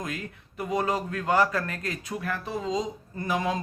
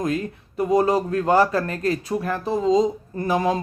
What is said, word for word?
हुई तो वो लोग विवाह करने के इच्छुक हैं तो वो नवंबर